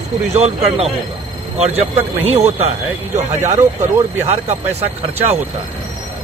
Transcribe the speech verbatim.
उसको रिजॉल्व करना होगा। और जब तक नहीं होता है, ये जो हजारों करोड़ बिहार का पैसा खर्चा होता है,